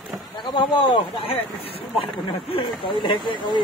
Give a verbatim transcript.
Nak apa apa? Tak hek. Sumpah benar. Kau lek kau.